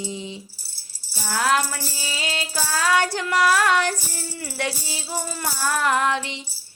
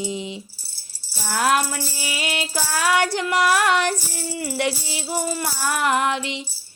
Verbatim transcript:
કામને કાજમાં જિંદગી ગુમાવી